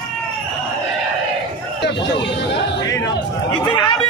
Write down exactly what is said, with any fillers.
Hey, no.